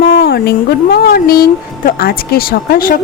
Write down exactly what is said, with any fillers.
Morning good morning. তো আজকে সকাল সকাল